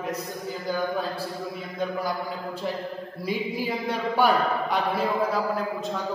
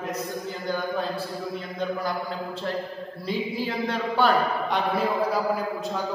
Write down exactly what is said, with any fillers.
ક્વેશ્ચનની અંદર અથવા એમસીક્યુ ની અંદર પણ આપણને પૂછાય, નીટ ની અંદર પણ આ ઘણી વખત આપણને પૂછાતો